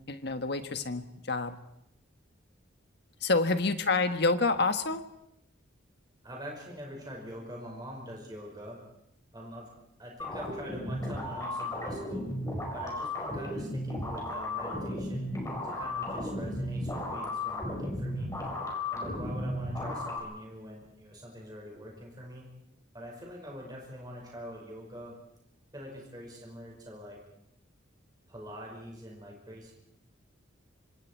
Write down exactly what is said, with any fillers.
you know, the waitressing job. So have you tried yoga also? I've actually never tried yoga. My mom does yoga. Um, I've, I think I've tried it one time when I was in high school, but I've just been kind of sticking with uh, meditation. It kind of just resonates with me. It's been working for me. I'm like, why would I want to try something new when you know something's already working for me? But I feel like I would definitely want to try out yoga. I feel like it's very similar to like Pilates and like very